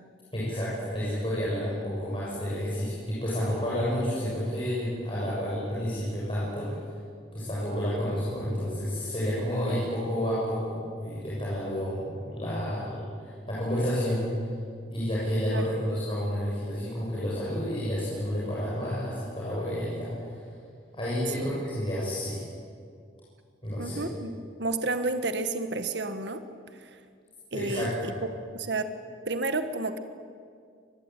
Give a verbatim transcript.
Exacto, ahí se podría hablar un poco más del ejercicio. Y pues tampoco hablar mucho, siento que hablar al principio tanto, pues tampoco la conozco, entonces sería como ir poco a poco, eh, entablar la, la conversación y ya que ella lo reconozca a uno en el gimnasio, como que lo salude y ella se suele parar más y toda la vuelta. Ahí yo creo que sería así, no sé. Ujú. Mostrando interés, impresión, ¿no? Y, y, Exacto. o sea, primero como